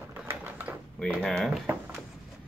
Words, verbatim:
we have